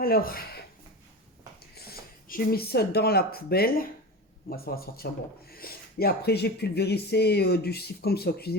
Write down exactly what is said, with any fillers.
Alors, j'ai mis ça dans la poubelle. Moi, ça va sortir bon. Et après, j'ai pulvérisé euh, du cif comme ça, cuisine.